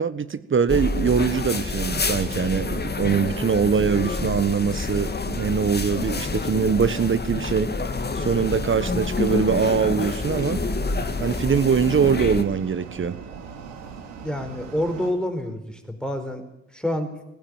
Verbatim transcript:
Ama bir tık böyle yorucu da bir film sanki hani onun bütün o olay örgüsünü anlaması, ne, ne oluyor bir işte filmin başındaki bir şey sonunda karşına çıkıyor böyle bir aa oluyorsun ama hani film boyunca orada olman gerekiyor. Yani orada olamıyoruz işte. Bazen şu an